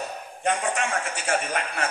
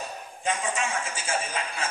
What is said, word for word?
Yang pertama ketika dilaknat